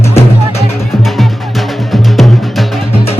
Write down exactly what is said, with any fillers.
(no speech)